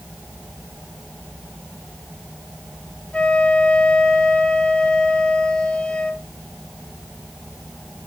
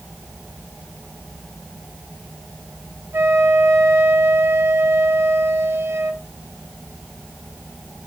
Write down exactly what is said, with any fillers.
(no speech)